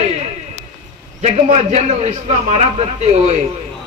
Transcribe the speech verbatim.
જગમાં જેનો વિશ્વાસ મારા પ્રત્યે હોય